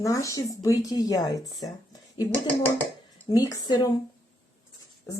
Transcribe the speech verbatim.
наші збиті яйця і будемо міксером